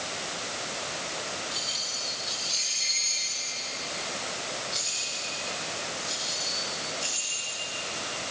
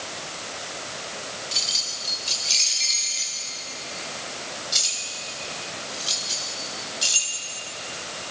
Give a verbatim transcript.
(no speech)